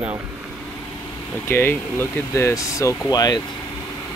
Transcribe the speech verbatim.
now. Okay, look at this, so quiet.